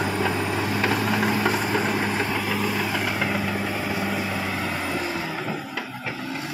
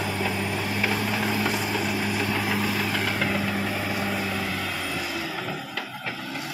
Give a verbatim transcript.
(no speech)